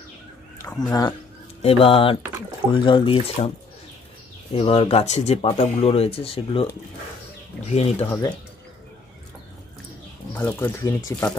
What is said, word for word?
আমরা এবার খোল জল দিয়েছিলাম, এবার গাছের যে পাতাগুলো রয়েছে সেগুলো ধুয়ে নিতে হবে। ভালো করে ধুয়ে নিচ্ছি পাতা।